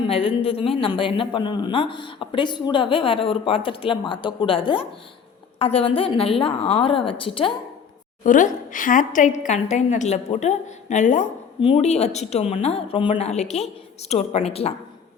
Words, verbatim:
மிதந்ததுமே நம்ம என்ன பண்ணணும்னா அப்படியே சூடாகவே வேறு ஒரு பாத்திரத்தில் மாற்றக்கூடாது. அதை வந்து நல்லா ஆற வச்சுட்டு ஒரு ஹேர் டைட் கண்டெய்னரில் போட்டு நல்லா மூடி வச்சிட்டோம்னா ரொம்ப நாளைக்கு ஸ்டோர் பண்ணிக்கலாம்.